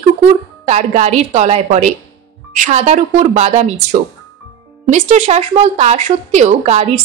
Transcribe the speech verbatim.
কুকুর তার গাড়ির তলায় পড়ে, সাদার উপর বাদামি চোখ। মিস্টার শাসমল তা সত্ত্বেও গাড়ির